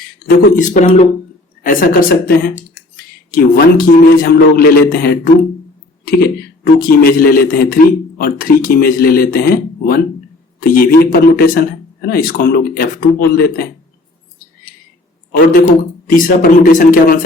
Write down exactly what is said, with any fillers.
देखो इस पर हम लोग ऐसा कर सकते हैं कि वन की इमेज हम लोग ले लेते हैं टू, ठीक है, टू की इमेज ले लेते हैं थ्री और थ्री की इमेज ले लेते हैं वन, तो ये भी एक परमुटेशन है, है ना, इसको हम लोग एफ टू बोल देते हैं। और देखो तीसरा परमुटेशन क्या बन